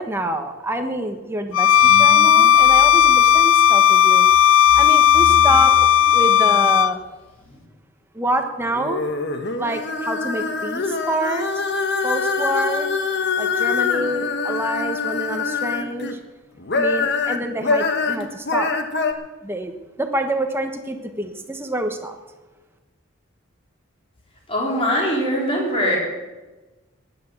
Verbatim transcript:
now. I mean, you're the best teacher I know, and I always understand stuff with you. I mean, we stop with the what now, like how to make peace part, post-war, like Germany, allies running on a strange. I mean, and then they had, they had to stop. They, the part they were trying to keep the peace. This is where we stopped. Oh my, you remember.